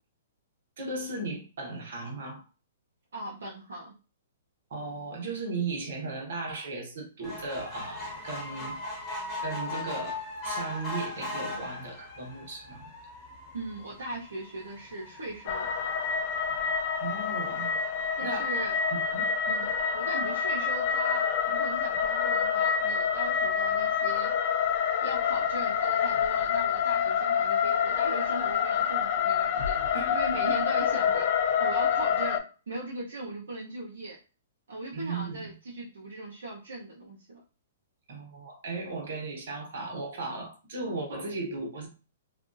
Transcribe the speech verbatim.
这个是你本行吗？啊，本行。哦，就是你以前可能大学也是读这个啊、跟跟这个商业的有关的科目是吗？嗯，我大学学的是税收。哦，但那是，嗯，我感觉税收它，如果你想工作的话，你要求的那些要考证考的太多了。那我的大学生活就非，我大学生活就非常痛苦那段时间，因为每天都在想着，哦，我要考证，没有这个证我就不能就业，呃，我就不想再嗯，继续读这种需要证的东西了。哦，哎，我跟你相反，我反而就我自己读，我